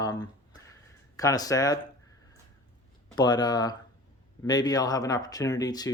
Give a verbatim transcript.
Um, kind of sad, but uh, maybe I'll have an opportunity to